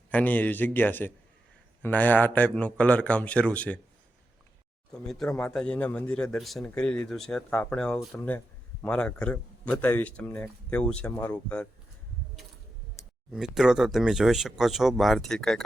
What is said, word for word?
નાની એવી જગ્યા છે અને આ ટાઈપનું કલર કામ શરૂ છે. તો મિત્રો માતાજીના મંદિરે દર્શન કરી લીધું છે તો આપણે હવે તમને મારા ઘર બતાવીશ તમને કેવું છે મારું ઘર. મિત્રો તો તમે જોઈ શકો છો બહારથી કંઈક